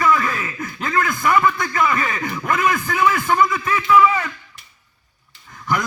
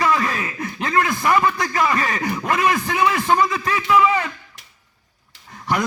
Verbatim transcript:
என்னுடைய சாபத்துக்காக ஒருவர் சிலுவை சுமந்து தீர்த்தவர்.